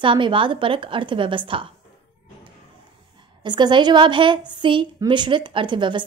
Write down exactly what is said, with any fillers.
साम्यवाद परक अर्थव्यवस्था। इसका सही जवाब है सी, मिश्रित अर्थव्यवस्था।